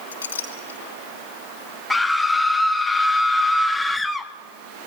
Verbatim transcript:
(no speech)